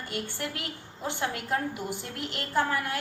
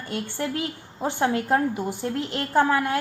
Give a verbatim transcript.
एक से भी और समीकरण दो से भी ए का मान आए